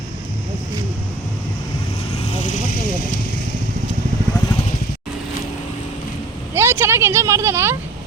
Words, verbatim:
ಏ ಚೆನ್ನಾಗಿ ಎಂಜಾಯ್ ಮಾಡ್ದನಾ?